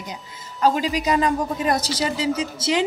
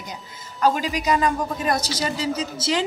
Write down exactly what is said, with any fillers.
आज्ञा आ गोटे भी क्या नाम पाखे अच्छी सर जमी चेन